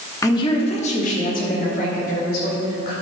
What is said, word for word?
"I'm here to fetch you," she answered in her frank and fearless voice.